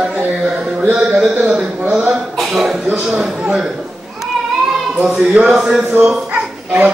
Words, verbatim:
En la categoría de cadete en la temporada noventa y ocho noventa y nueve. Consiguió el ascenso a la